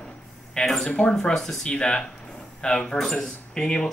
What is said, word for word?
And it was important for us to see that uh, versus being able